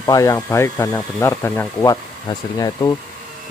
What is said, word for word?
apa yang baik dan yang benar dan yang kuat, hasilnya itu